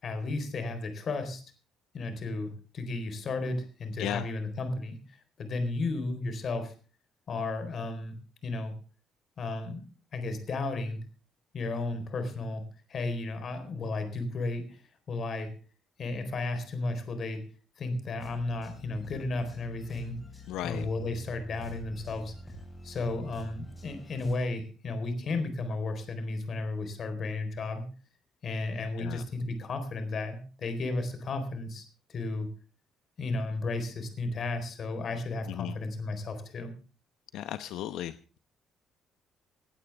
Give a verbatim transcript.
at least they have the trust, you know, to to get you started and to have Yeah. you in the company. But then you yourself are, um, you know, um, I guess doubting your own personal, hey, you know, I, will I do great? Will I, if I ask too much, will they think that I'm not, you know, good enough and everything? Or Right. will they start doubting themselves? So, um, in, in a way, you know, we can become our worst enemies whenever we start a brand new job. And, and we Yeah. just need to be confident that they gave us the confidence to, you know, embrace this new task. So I should have Mhm. confidence in myself too. Yeah, absolutely.